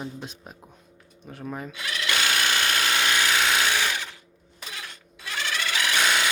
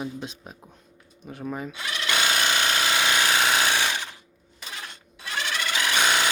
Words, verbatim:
Безпеку. Нажимаємо.